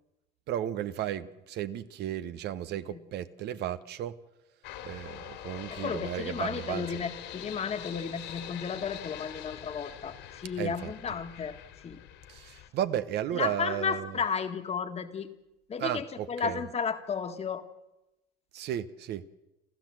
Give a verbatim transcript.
Però comunque li fai sei bicchieri, diciamo sei coppette le faccio, eh, con un chilo Quello che ti magari che va rimane di te lo panza. rimetti, ti rimane, te lo rimetti nel congelatore e te lo mangi un'altra volta. Sì, Eh, è infatti. abbondante, sì. Vabbè, e La panna allora... spray, ricordati. Vedi che Ah, c'è ok. quella senza lattosio. Sì, sì.